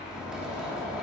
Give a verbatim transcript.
(no speech)